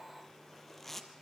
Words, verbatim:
(no speech)